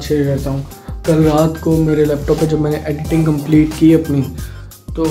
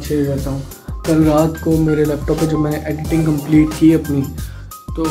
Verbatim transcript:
पीछे रहता हूँ। कल रात को मेरे लैपटॉप पे जब मैंने एडिटिंग कंप्लीट की अपनी, तो